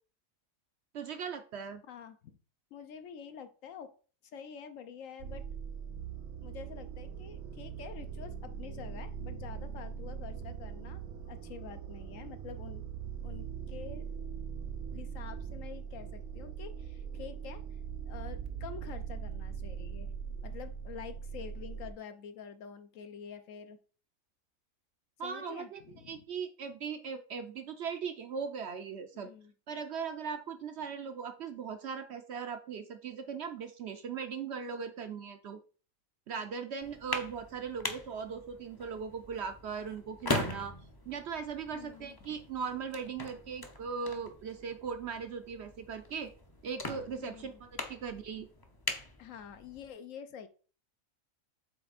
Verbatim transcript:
तुझे क्या लगता है? हाँ, मुझे भी यही लगता है। ओ, सही है, बढ़िया है, बट मुझे ऐसा लगता है कि ठीक है, रिचुअल्स अपनी जगह है, बट ज़्यादा फालतू का खर्चा करना अच्छी बात नहीं है। मतलब उन उनके हिसाब से मैं ये कह सकती हूँ कि ठीक है, अ, कम खर्चा करना चाहिए। मतलब लाइक सेविंग कर दो, एफडी कर दो उनके लिए, या फिर समझ हाँ रही है। मतलब नहीं कि एफडी एफडी तो चल ठीक है, हो गया ये सब। हम्म। पर अगर अगर आपको इतने सारे लोगों, आपके पास बहुत सारा पैसा है और आपको ये सब चीजें करनी है, आप डेस्टिनेशन वेडिंग कर लोगे करनी है तो, रादर देन बहुत सारे लोगों को, सौ दो सौ तीन सौ लोगों को बुलाकर उनको खिलाना। या तो ऐसा भी कर सकते हैं कि नॉर्मल वेडिंग करके एक, अ, जैसे कोर्ट मैरिज होती है वैसे करके एक रिसेप्शन हम्म। बहुत अच्छी कर ली। हाँ, ये ये सही